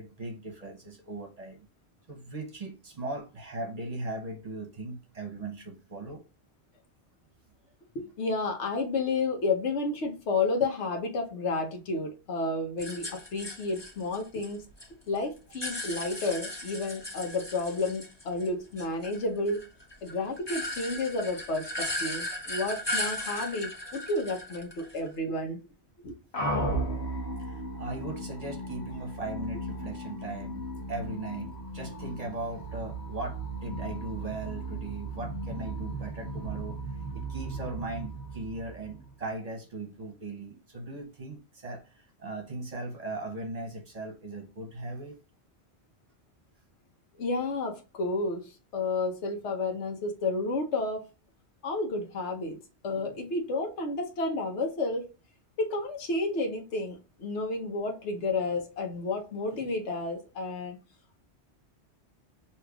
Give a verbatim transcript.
big differences over time. So, which small have daily habit do you think everyone should follow? Yeah, I believe everyone should follow the habit of gratitude. Uh, when we appreciate small things, life feels lighter, even uh, the problem uh, looks manageable. The gratitude changes our perspective. What small habit would you recommend to everyone? I would suggest keeping a five minute reflection time every night. Just think about uh, what did I do well today, what can I do better tomorrow. It keeps our mind clear and guide us to improve daily. So, do you think self, uh, think self uh, awareness itself is a good habit? Yeah, of course. Uh, Self awareness is the root of all good habits. Uh, if we don't understand ourselves, we can't change anything. Knowing what trigger us and what motivate us and